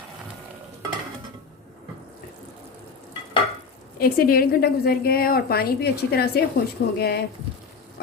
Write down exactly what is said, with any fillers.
एक से डेढ़ घंटा गुजर गया है और पानी भी अच्छी तरह से खुश्क हो गया है।